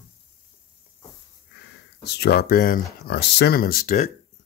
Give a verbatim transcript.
Let's drop in our cinnamon stick.